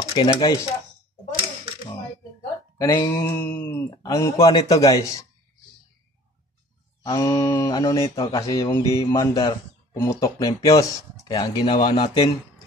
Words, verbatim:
Okay na guys. Oh. Kaning ang kuha nito guys. Ang ano nito kasi yung di mandar pumutok na yung fuse. Kaya ang ginawa natin